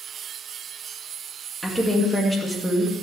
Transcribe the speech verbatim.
After being furnished with food,